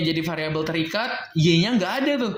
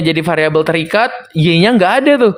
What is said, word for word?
jadi variabel terikat, Y-nya nggak ada tuh.